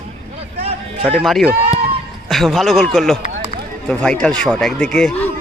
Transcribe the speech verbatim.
শটে মারিও ভালো গোল করলো। তো ভাইটাল শট, একদিকে